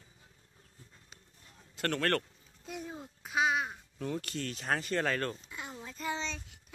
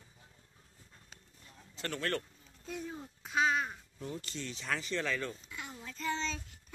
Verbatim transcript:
สนุกไหมลูกสนุกค่ะหนูขี่ช้างชื่ออะไรลูกถามว่าทำไม